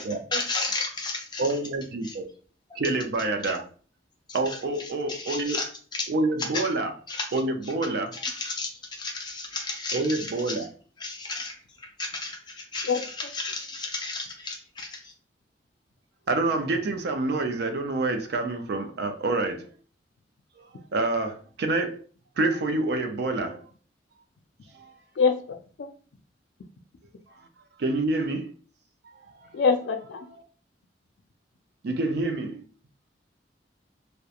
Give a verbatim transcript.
Yeah. Oh, Jesus. Kelebayada. Oh, oh, oh, oh, Ebola. Oh, Ebola. Oh, Ebola. I don't know, I'm getting some noise. I don't know where it's coming from. Uh, all right. Uh, can I pray for you, Oyebola? Yes, Pastor. Can you hear me? Yes, I can. You can hear me?